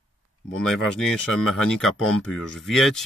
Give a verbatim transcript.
bo najważniejsze mechanika pompy już wiecie.